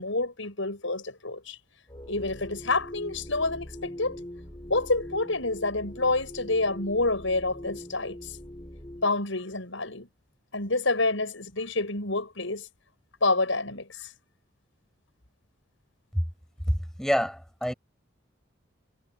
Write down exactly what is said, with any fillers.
more people first approach. Even if it is happening slower than expected, what's important is that employees today are more aware of their rights, boundaries, and value. And this awareness is reshaping workplace power dynamics. Yeah, I